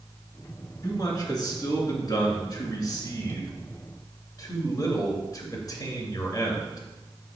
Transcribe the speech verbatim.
Too much has still been done to recede, too little to attain your end.